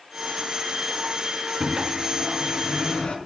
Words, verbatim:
(no speech)